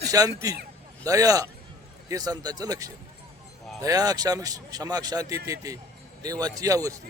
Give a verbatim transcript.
शांती, दया हे संतांचं लक्ष. दया, क्षमा, क्षमा, शांती ते ते देवाची अवस्थी.